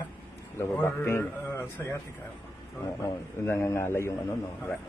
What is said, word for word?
Lower back pain. Uh, sciatica. Oo, oh, oh, nangangalay yung ano, no? Uh,